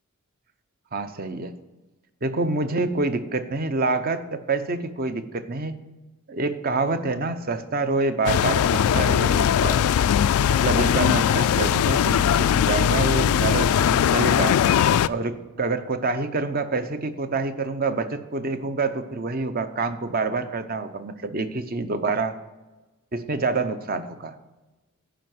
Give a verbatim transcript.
हाँ सही है। देखो मुझे कोई दिक्कत नहीं, लागत पैसे की कोई दिक्कत नहीं। एक कहावत है ना, सस्ता रोए बार बार महंगा रोए। मतलब उसका मैं ध्यान रखूंगा कि ऐसा वो समय रोए बार बार। और अगर कोताही करूंगा, पैसे की कोताही करूंगा, बचत को देखूंगा, तो फिर वही होगा, काम को बार बार करना होगा, मतलब एक ही चीज दोबारा, इसमें ज्यादा नुकसान होगा।